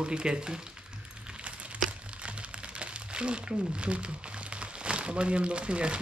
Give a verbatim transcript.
की कैची हमारी अनबॉक्सिंग ऐसी